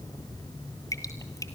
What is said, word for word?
(no speech)